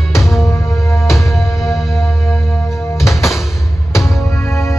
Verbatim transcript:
(no speech)